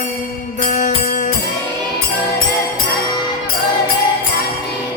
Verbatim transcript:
(no speech)